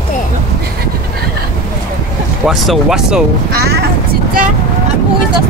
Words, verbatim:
왔어 왔어. 아 진짜? 안 보고 있었어?